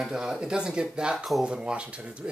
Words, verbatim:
And uh, it doesn't get that cold in Washington. It,